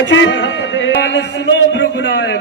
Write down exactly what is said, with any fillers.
slow भृगुनायक